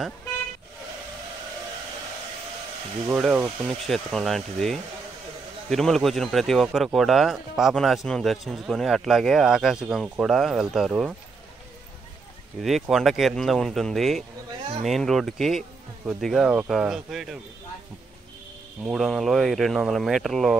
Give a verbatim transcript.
ఇది కూడా ఒక పుణ్యక్షేత్రం లాంటిది. తిరుమలకు వచ్చిన ప్రతి ఒక్కరు కూడా పాపనాశనం దర్శించుకొని అట్లాగే ఆకాశగంగ కూడా వెళ్తారు. ఇది కొండ కింద ఉంటుంది. మెయిన్ రోడ్డుకి కొద్దిగా ఒక మూడు వందల రెండు వందల మీటర్లు